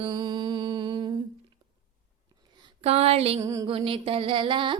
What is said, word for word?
కాళింగుని తలలా